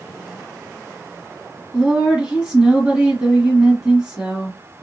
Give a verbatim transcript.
Lord, he's nobody, though you men think so.